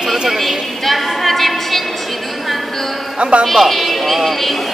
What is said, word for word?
천천히. 자, 사진 신진우 선수. 안 봐, 안 봐.